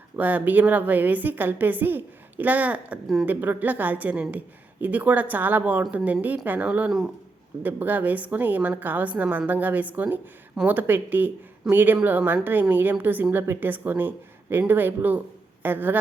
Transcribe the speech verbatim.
బియ్యం రవ్వ వేసి కలిపేసి ఇలా దిబ్బ రొట్టెలా కాల్చానండి. ఇది కూడా చాలా బాగుంటుందండి. పెనంలో దిబ్బగా వేసుకొని మనకు కావాల్సిన మందంగా వేసుకొని మూత పెట్టి మీడియంలో మంటని మీడియం టు సిమ్లో పెట్టేసుకొని రెండు వైపులు ఎర్రగా